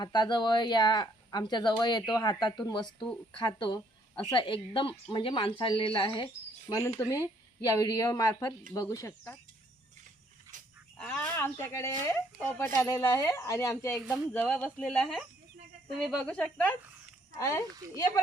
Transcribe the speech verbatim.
हाताजवळ या आमच्या जवळ येतो, हातातून वस्तू खातो, असं एकदम म्हणजे माणसाळलेलं आहे. म्हणून तुम्ही या व्हिडिओ मार्फत बघू शकता. आमच्याकडे पोपट आलेला आहे आणि आमच्या एकदम जवळ बसलेला आहे, तुम्ही बघू शकता. ये